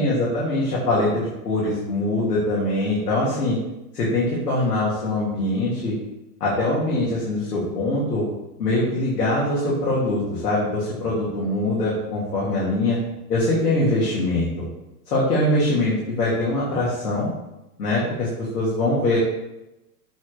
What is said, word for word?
Exatamente, a paleta de cores muda também. Então, assim, você tem que tornar o seu ambiente, até o ambiente, assim, do seu ponto, meio que ligado ao seu produto, sabe. Então, se o produto muda conforme a linha, eu sei que é um investimento, só que é um investimento que vai ter uma atração, né, porque as pessoas vão ver